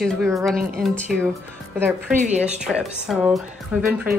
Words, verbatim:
we were running into with our previous trip. So we've been pretty